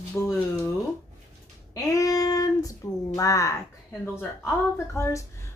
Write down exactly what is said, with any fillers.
blue, and black. And those are all of the colors